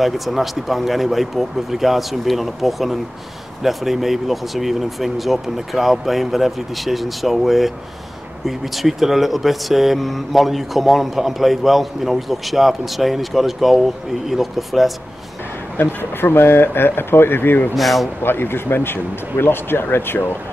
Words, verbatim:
Like, it's a nasty bang anyway, but with regards to him being on a booking and referee maybe looking to evening things up and the crowd baying for every decision, so uh, we, we tweaked it a little bit. Um, Molyneux come on and, and played well. You know, he's looked sharp in training, he's got his goal, he, he looked a threat. And from a, a point of view of now, like you've just mentioned, we lost Jack Redshaw.